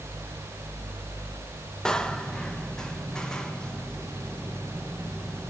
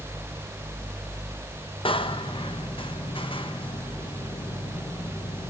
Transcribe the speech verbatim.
(no speech)